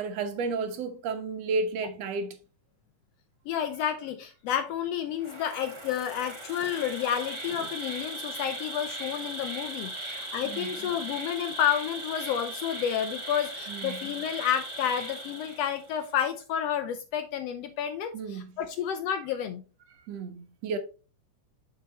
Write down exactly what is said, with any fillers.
Her husband also come late at night. Yeah, exactly. That only means the ac- uh, actual reality of an Indian society was shown in the movie. I think so. Women empowerment was also there because the Hmm. female actor, the female character fights for her respect and independence, Hmm. but she was not given. Hmm. Yep.